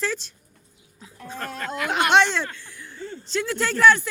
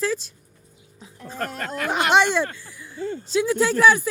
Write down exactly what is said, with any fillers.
seç. Ee, Hayır. Şimdi tekrar